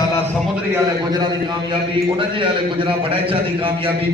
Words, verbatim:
समुद्री वाले गुजरा की कामयाबी, उन्हें वाले गुजरा बड़ैचा की कामयाबी।